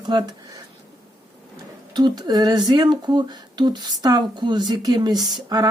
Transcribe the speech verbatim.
Наприклад, тут резинку, тут вставку з якимись арабськими